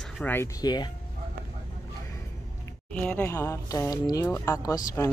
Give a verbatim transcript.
right here. Here they have the new Aqua Spring